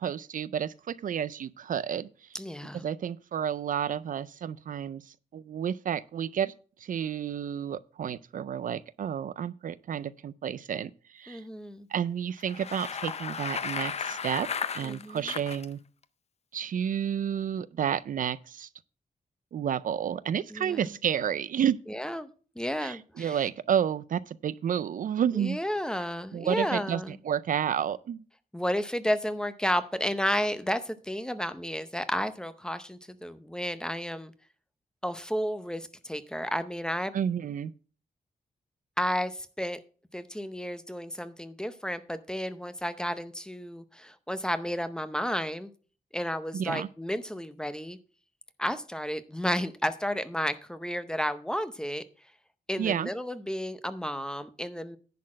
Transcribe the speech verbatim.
supposed to, but as quickly as you could. Yeah. Because I think for a lot of us, sometimes with that, we get to points where we're like, oh, I'm pretty kind of complacent. Mhm. And you think about taking that next step and Mhm. pushing to that next level. And it's kind Yeah. of scary. Yeah. Yeah. You're like, oh, that's a big move. Yeah. What if it Yeah. doesn't work out? What if it doesn't work out? But and I that's the thing about me is that I throw caution to the wind. I am a full risk taker. I mean, I Hmm. I spent fifteen years doing something different, but then once I got into once I made up my mind and I was Yeah. like mentally ready, I started my I started my career that I wanted in the Yeah. middle of being a mom, in the